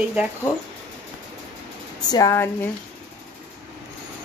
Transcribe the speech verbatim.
এই দেখো চা নিয়ে